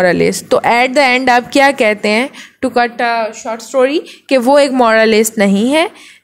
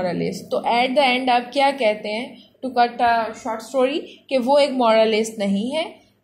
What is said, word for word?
Moralist. तो at the end आप क्या कहते हैं to cut a short story कि वो एक मॉरलिस्ट नहीं है,